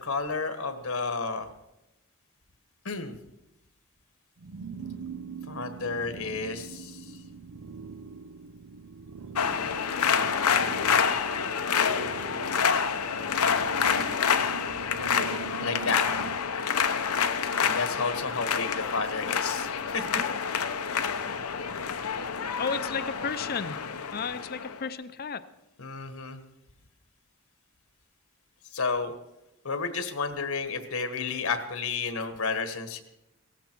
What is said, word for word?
color of the father is like that. And that's also how big the father is. Oh, it's like a Persian. Uh, it's like a Persian cat. Mm-hmm. So we were just wondering if they really actually, you know, brothers and